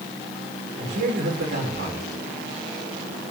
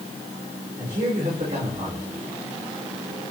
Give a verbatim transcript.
And here you have begun, Harvey.